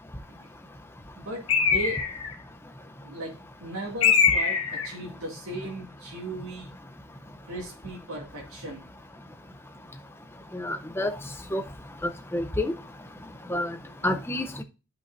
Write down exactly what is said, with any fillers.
but they like never quite achieve the same chewy, crispy perfection. Yeah, that's so frustrating. But at least